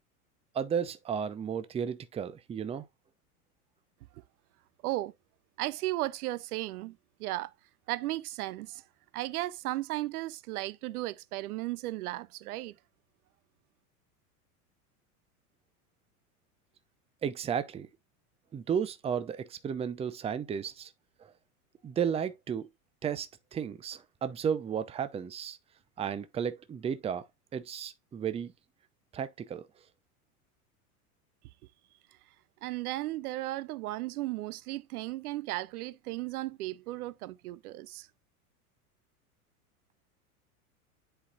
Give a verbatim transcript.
Others are more theoretical, you know. Oh, I see what you're saying. Yeah, that makes sense. I guess some scientists like to do experiments in labs, right? Exactly. Those are the experimental scientists. They like to test things, observe what happens, and collect data. It's very practical. And then there are the ones who mostly think and calculate things on paper or computers.